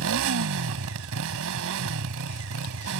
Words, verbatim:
(no speech)